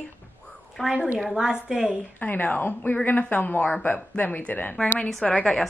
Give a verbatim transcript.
Finally, our last day. I know. We were gonna film more, but then we didn't. Wearing my new sweater I got yesterday.